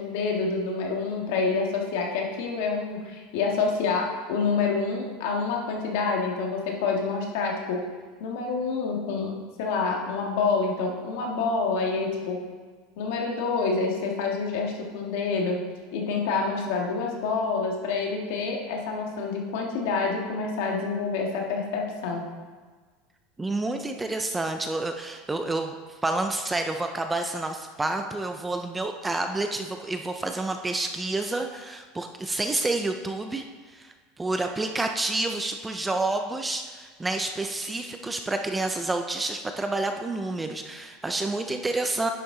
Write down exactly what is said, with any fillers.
um dedo do número um para ele associar que aquilo é um e associar o número um a uma quantidade. Então você pode mostrar, tipo, número um com, sei lá, uma bola, então uma bola, e aí tipo, número dois, aí você faz um gesto com o dedo e tentar mostrar duas bolas para ele ter essa noção de quantidade e começar a desenvolver essa percepção. E muito interessante, eu, eu, eu falando sério, eu vou acabar esse nosso papo, eu vou no meu tablet e vou, e vou fazer uma pesquisa, porque, sem ser YouTube, por aplicativos, tipo jogos, né, específicos para crianças autistas, para trabalhar com números. Achei muito interessante.